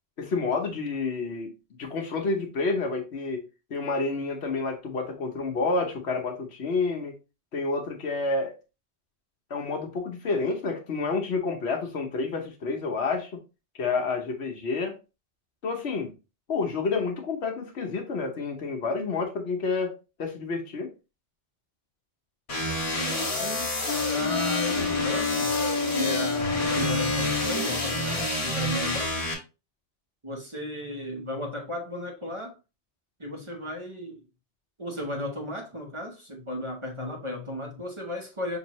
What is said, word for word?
esse modo de, de confronto entre players, né? Vai ter, tem uma areninha também lá que tu bota contra um bot, o cara bota o time. Tem outro que é, é um modo um pouco diferente, né? Que tu não é um time completo, são três versus três, eu acho, que é a G V G. Então, assim, pô, o jogo ele é muito completo nesse quesito, né? Tem, tem vários modos pra quem quer, quer se divertir. Você vai botar quatro bonecos lá e você vai. Ou você vai de automático, no caso, você pode apertar lá para ir automático, ou você vai escolher